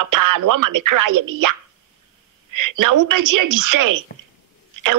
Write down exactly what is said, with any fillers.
pa no ma me kra ye me ya na wo beji adi say